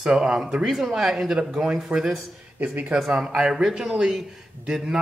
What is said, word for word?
So um, the reason why I ended up going for this is because um, I originally did not